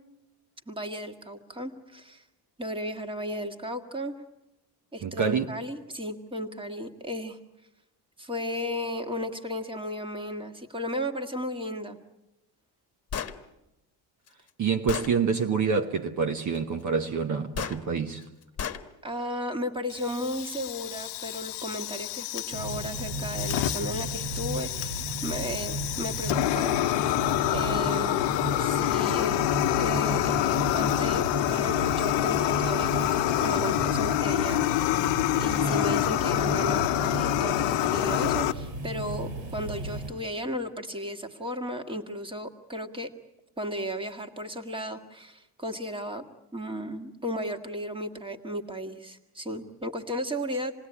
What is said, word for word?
Valle del Cauca. Logré viajar a Valle del Cauca. ¿En Estuve en Cali? Cali, sí, en Cali. Eh, fue una experiencia muy amena. Sí, Colombia me parece muy linda. Y en cuestión de seguridad, ¿qué te pareció en comparación a, a tu país? Ah, me pareció muy segura, pero los comentarios que escucho ahora acerca de la zona en la que estuve me, me preocupan. Cuando yo estuve allá no lo percibí de esa forma, incluso creo que cuando llegué a viajar por esos lados consideraba mm, un mayor peligro mi, pra- mi país. Sí, en cuestión de seguridad